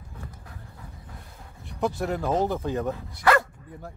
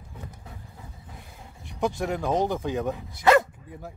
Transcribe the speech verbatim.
She puts it in the holder for you, but she can be a night.